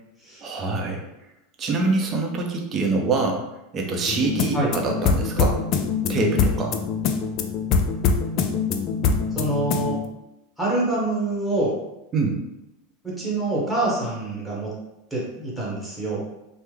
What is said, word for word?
はい。ちなみにその時っていうのは、えっと、シーディー はい。とかだったんですか？テープとか。その、アルバムをうん。うちのお母さんが持っていたんですよ。